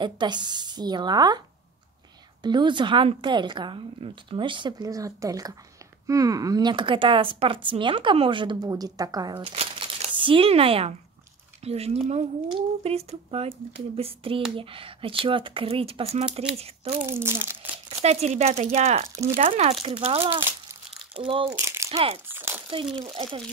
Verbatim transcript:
это сила плюс гантелька. Тут мышцы плюс гантелька. М-м, у меня какая-то спортсменка, может, будет такая вот сильная. Я уже не могу приступать быстрее. Хочу открыть, посмотреть, кто у меня. Кстати, ребята, я недавно открывала лол Pets. Кто не это